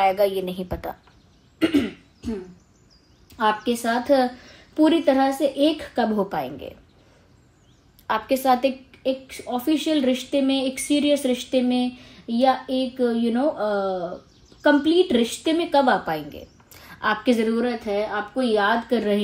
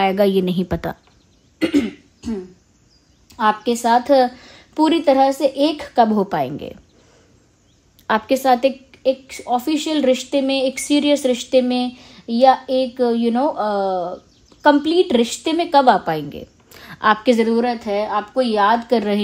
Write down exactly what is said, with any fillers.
आएगा ये नहीं पता। आपके साथ पूरी तरह से एक कब हो पाएंगे, आपके साथ एक एक ऑफिशियल रिश्ते में, एक सीरियस रिश्ते में, या एक यू नो कंप्लीट रिश्ते में कब आ पाएंगे। आपकी ज़रूरत है, आपको याद कर रहे